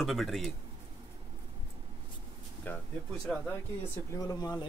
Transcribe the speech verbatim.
रुपए मीटर ये क्या ये पूछ रहा था कि ये सिपली वाला माल है